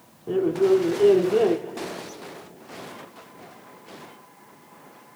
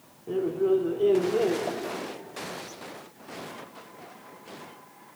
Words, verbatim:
It was really intense.